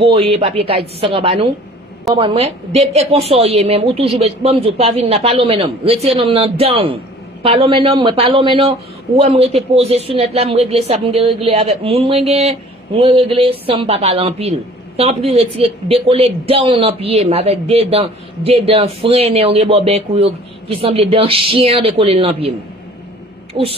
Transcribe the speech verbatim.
Boye papier Haïti sans banou. Comment moi et consoyer même ou toujours bon me pas venir n'a pas l'homme retirer nom dans dang. Pas l'homme moi pas l'homme ou me rete poser sur net là me régler ça me régler avec moun moi gain moi régler sans pas parler en pile. Quand plus retirer décoller dents dans pied avec des dents des dents freinées on rebobé qui semble dents chien décoller dans pied.